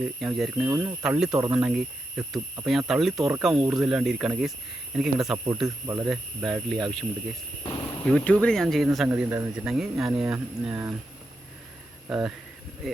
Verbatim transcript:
ഞാൻ വിചാരിക്കണത് ഒന്ന് തള്ളി തുറന്നിട്ടുണ്ടെങ്കിൽ എത്തും. അപ്പോൾ ഞാൻ തള്ളി തുറക്കാൻ ഊർജ്ജമില്ലാണ്ടിരിക്കുകയാണ് കേസ്. എനിക്ക് നിങ്ങളുടെ സപ്പോർട്ട് വളരെ ബാഡ്ലി ആവശ്യമുണ്ട് കേസ്. യൂട്യൂബിൽ ഞാൻ ചെയ്യുന്ന സംഗതി എന്താണെന്ന് വെച്ചിട്ടുണ്ടെങ്കിൽ ഞാൻ